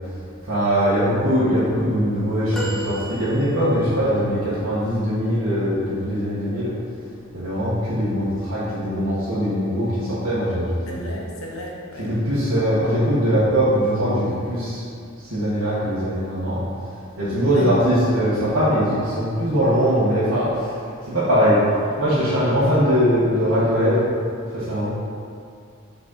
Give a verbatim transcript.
Enfin, il y a beaucoup, il y a beaucoup de, de mauvaises choses qui sont sorties. Il y a une époque, je sais pas, dans les années quatre-vingt-dix, deux mille, euh, début des années deux mille, il y avait vraiment que des bons tracks, des bons morceaux, des bons groupes qui sortaient. Moi, c'est vrai, c'est vrai. J'écoute plus, euh, quand j'écoute de la pop ou du rock, j'écoute plus ces années-là que les années maintenant. Il y a toujours des artistes euh, sympas, mais ils sont plus dans l'ombre. Mais enfin, c'est pas pareil. Moi, je suis un grand fan de, de Radiohead, sincèrement.